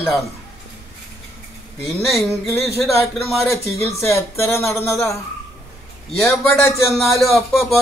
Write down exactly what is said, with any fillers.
ഇല്ലാന്ന്. പിന്നെ ഇംഗ്ലീഷ് ഡോക്ടർമാരെ ചികിത്സ എത്ര നടന്നതാ. എവിടെ ചെന്നാലും അപ്പൊ